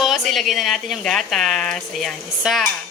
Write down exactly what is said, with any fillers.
Tapos, ilagay na natin yung gatas. Ayan, isa.